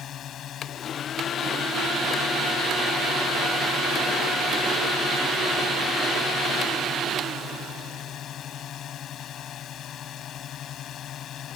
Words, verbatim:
(no speech)